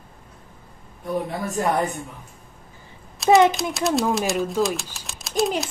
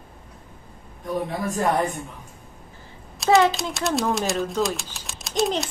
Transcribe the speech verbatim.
Pelo menos é Eisenbahn. Técnica número dois.